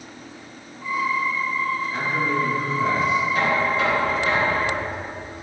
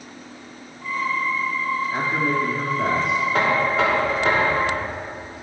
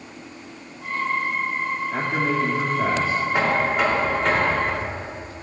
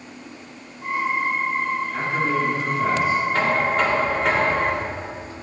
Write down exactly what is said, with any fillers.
After making two pass.